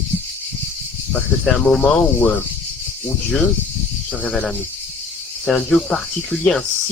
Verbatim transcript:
Parce que c'est un moment où, euh, où Dieu se révèle à nous. C'est un Dieu particulier, un